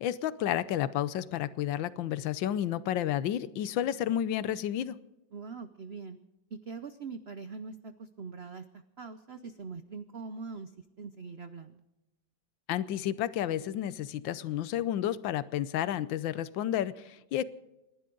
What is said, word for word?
Esto aclara que la pausa es para cuidar la conversación y no para evadir y suele ser muy bien recibido. Wow, qué bien. ¿Y qué hago si mi pareja no está acostumbrada a estas pausas y se muestra incómoda o insiste en seguir hablando? Anticipa que a veces necesitas unos segundos para pensar antes de responder y